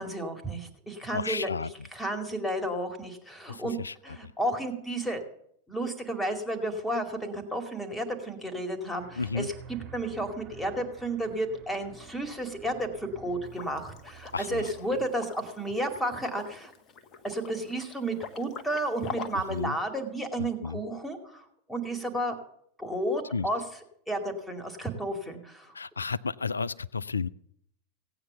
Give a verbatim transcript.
sie auch nicht. Ich kann Ach, sie lei ich schade. kann sie leider auch nicht. Das ist ja Und schade. auch in diese lustigerweise, weil wir vorher von den Kartoffeln, den Erdäpfeln geredet haben. Mhm. Es gibt nämlich auch mit Erdäpfeln, da wird ein süßes Erdäpfelbrot gemacht. Ach Also, es was. wurde das auf mehrfache Art also, das isst du mit Butter und mit Marmelade wie einen Kuchen und ist aber Brot Hm. aus Erdäpfeln, aus Kartoffeln. Ach, hat man also aus Kartoffeln